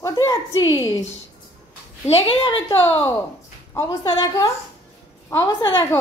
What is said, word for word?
কোথায় যাচ্ছিস? লেগে যাবে তো। অবস্থা দেখো, অবস্থা দেখো।